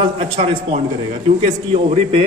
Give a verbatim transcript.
अच्छा रिस्पॉन्ड करेगा, क्योंकि इसकी ओवरी पे